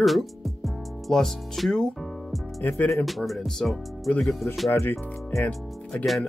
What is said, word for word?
plus two infinite impermanence. So really good for the strategy. And again,